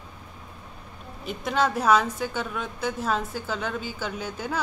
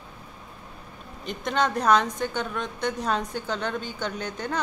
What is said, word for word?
इतना ध्यान से कर रहे, इतने ध्यान से कलर भी कर लेते ना